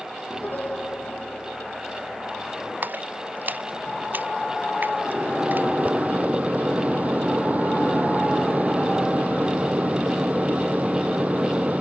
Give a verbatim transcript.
(no speech)